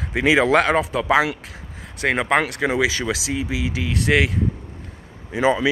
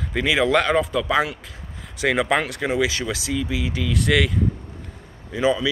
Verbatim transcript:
They need a letter off the bank saying the bank's going to issue a C B D C. You know what I mean?